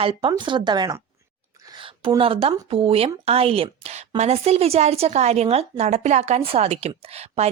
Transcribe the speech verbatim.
അല്പം ശ്രദ്ധ വേണം. പുണർദം, പൂയം, ആയില്യം. മനസ്സിൽ വിചാരിച്ച കാര്യങ്ങൾ നടപ്പിലാക്കാൻ സാധിക്കും.